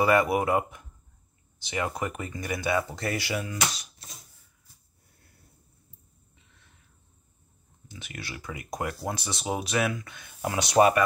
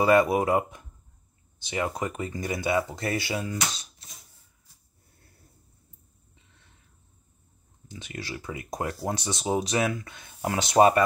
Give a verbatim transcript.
So that load up. See how quick we can get into applications. It's usually pretty quick. Once this loads in, I'm going to swap out